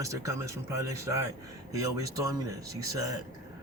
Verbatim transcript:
Master comments from Project Stride. He always told me this. He said,